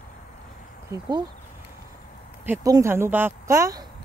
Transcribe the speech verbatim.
그리고 백봉 단호박과